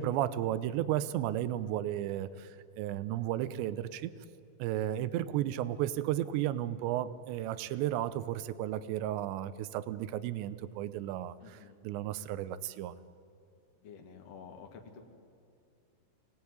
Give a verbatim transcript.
provato a dirle questo, ma lei non vuole ehm, non vuole crederci, ehm, e per cui diciamo queste cose qui hanno un po', ehm, accelerato forse quella che era che è stato il decadimento poi della Mh-mh. della nostra relazione. Bene, ho ho capito